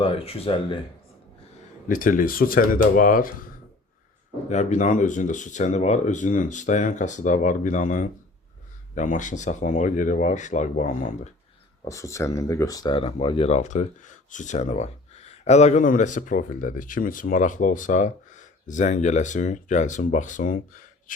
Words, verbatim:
iki yüz əlli litrlik su çəni də var. Yəni binanın özündə su çəni var. Özünün stayankası da var binanın. Yəni maşın saxlamağa yeri var, şlaqbaumlandır. Su çənini də göstərirəm. Bax, yeraltı su çəni var. Əlaqə nömrəsi profildədir. Kim üçün maraqlı olsa, zəng eləsin, gəlsin, baxsın.